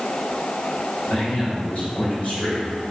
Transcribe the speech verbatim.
The hand was pointed straight.